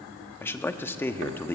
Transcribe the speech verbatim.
I should like to stay here till the